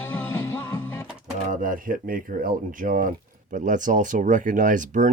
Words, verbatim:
Ah, that hit maker Elton John. But let's also recognize Bernie